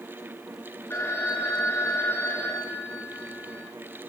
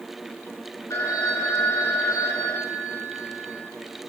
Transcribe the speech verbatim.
(no speech)